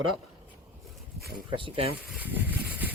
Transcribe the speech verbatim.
it up and press it down.